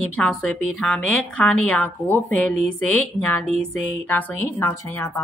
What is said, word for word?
票ဆွဲပေးထားမယ်ခါနေရကိုဘယ်လေးစိတ်ညာလေးစိတ်ဒါဆိုရင်နောက်ချမ်းရပါ